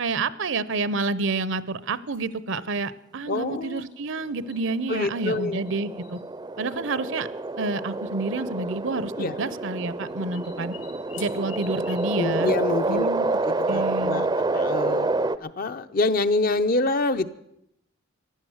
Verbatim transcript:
Kayak apa ya, kayak malah dia yang ngatur aku gitu, Kak, kayak, "Ah, nggak mau tidur Oh. siang," gitu dianya ya, "Ah, ya udah Begitu. deh," gitu. Padahal kan harusnya, eee, aku sendiri yang sebagai ibu harus Iya. tegas kali ya, Kak, menentukan jadwal tidur tadi ya. Iya mungkin itu Oke. karena apa, eee, apa, ya nyanyi-nyanyi lah git